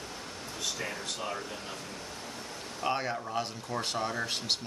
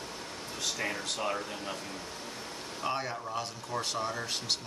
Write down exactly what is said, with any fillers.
Just standard solder, then nothing. Oh, I got rosin core solder, some small